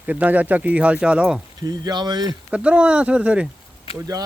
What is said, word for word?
ਕਿੱਦਾਂ ਚਾਚਾ ਕੀ ਹਾਲ ਚਾਲ ਆ? ਠੀਕ ਆ ਬਈ। ਕਿੱਧਰੋਂ ਆਇਆ ਸਵੇਰੇ ਸਵੇਰੇ? ਉਹ ਜਾ